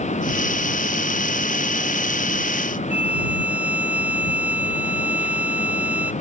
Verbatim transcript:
(no speech)